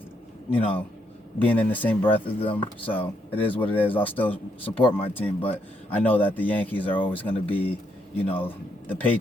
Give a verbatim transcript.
you know, being in the same breath as them. So it is what it is. I'll still support my team, but I know that the Yankees are always going to be, you know, the Patriots.